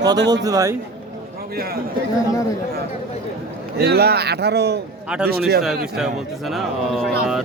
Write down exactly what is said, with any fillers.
কত বলছে ভাই? এগুলা আঠারো আঠারো উনিশ টাকা বিশ টাকা বলতেছে না।